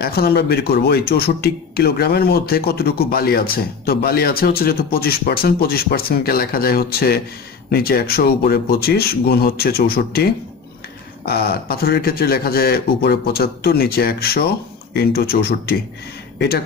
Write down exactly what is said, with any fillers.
এখন আমরা বের করব এই চৌষট্টি কিলোগ্রামের মধ্যে কতটুকু বালি আছে। তো বালি আছে হচ্ছে যেহেতু পঁচিশ পার্সেন্ট, পঁচিশ পার্সেন্টকে লেখা যায় হচ্ছে নিচে একশো উপরে পঁচিশ গুণ হচ্ছে চৌষট্টি, আর পাথরের ক্ষেত্রে লেখা যায় উপরে পঁচাত্তর নিচে একশো ইন্টু চৌষট্টি। এটা